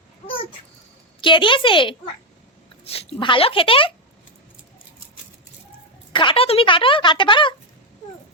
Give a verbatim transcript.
কে দিয়েছে? ভালো খেতে? কাটো, তুমি কাটো, কাটতে পারো?